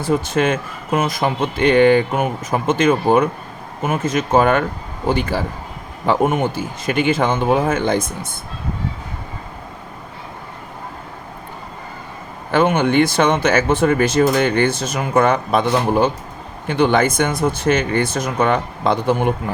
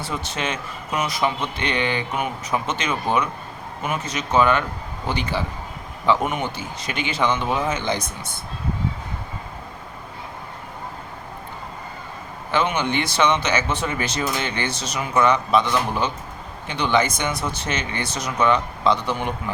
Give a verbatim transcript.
হচ্ছে কোনো সম্পত্তি কোনো সম্পত্তির ওপর কোনো কিছু করার অধিকার বা অনুমতি, সেটিকে সাধারণত বলা হয় লাইসেন্স। এবং লিজ সাধারণত এক বছরের বেশি হলে রেজিস্ট্রেশন করা বাধ্যতামূলক, কিন্তু লাইসেন্স হচ্ছে রেজিস্ট্রেশন করা বাধ্যতামূলক নয়।